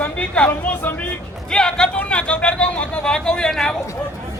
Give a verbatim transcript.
Mozambique, Mozambique, yeah, Katuna, Kaudako, Makavako, and Avo.